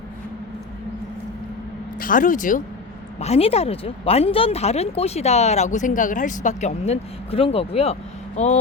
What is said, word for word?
다르죠. 많이 다르죠. 완전 다른 꽃이다 라고 생각을 할 수밖에 없는 그런 거고요. 어